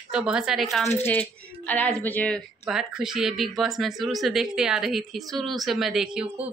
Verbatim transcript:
तो बहुत सारे काम थे और आज मुझे बहुत खुशी है। बिग बॉस मैं शुरू से देखते आ रही थी, शुरू से मैं देखी हूँ, खूब